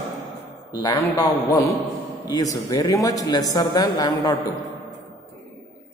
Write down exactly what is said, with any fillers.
lambda one is very much lesser than lambda two.